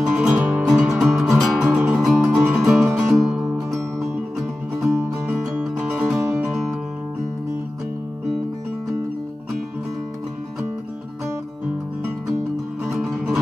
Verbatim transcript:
(no speech)